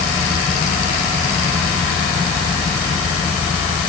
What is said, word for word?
(no speech)